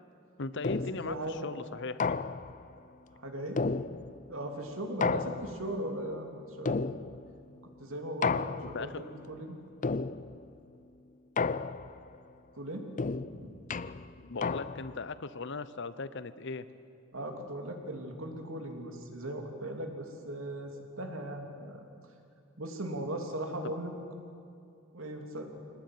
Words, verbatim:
انت ايه بس الدنيا معاك في طبعا الشغل صحيح كده؟ حاجة إيه؟ اه في الشغل أنا سبت الشغل ولا شوية. كنت زي ما بقول لك في شغال اخر كولينج. تقول إيه؟ بقول لك انت اخر شغلانه اشتغلتها كانت ايه؟ اه كنت بقول لك الكولد كولينج، بس زي ما كنت قايل لك بس آه، سبتها يعني. بص الموضوع الصراحة طب مرهق. وإيه بتسأل؟